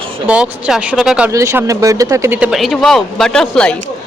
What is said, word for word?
Box চারশো টাকা, কারো যদি সামনে বার্থডে থাকে দিতে পারেন। এই যে ওয়াও বাটারফ্লাই,